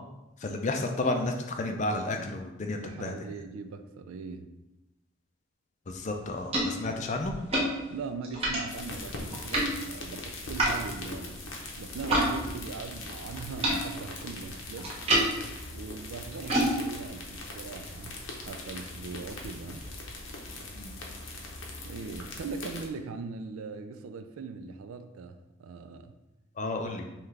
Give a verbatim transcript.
فاللي بيحصل طبعا الناس بتتخانق بقى على الاكل والدنيا حد بتتبهدل. يجيب اكثر، ايه. بالظبط اه، ما سمعتش عنه. لا، ما قد سمعت عنه، لكن نتفرج آه، كل هذه ال- الافلام اللي بتيجي عن- عنها بحضرها كل نتفليكس، وبحضرها يعني صراحة، حتى الاسبوع وكذا. ايه، كنت اكمل لك عن ال- قصة الفيلم اللي حضرته. آه، اه قول لي.